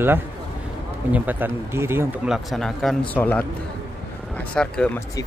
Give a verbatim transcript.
adalah penyempatan diri untuk melaksanakan sholat asar ke Masjid